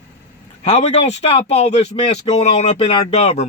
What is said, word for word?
How are we going to stop all this mess going on up in our government?